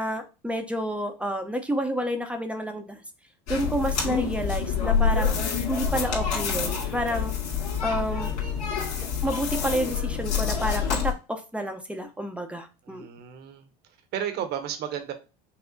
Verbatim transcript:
medyo um, naghiwa-hiwalay na kami ng langdas, doon ko mas na-realize na parang hindi pala okay yun. Parang um, mabuti pala yung decision ko na parang i-cut off na lang sila, kumbaga. Mm. Pero ikaw ba, mas maganda